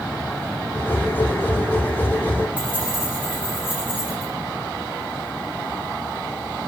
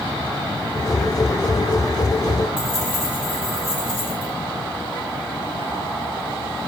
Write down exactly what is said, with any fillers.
(no speech)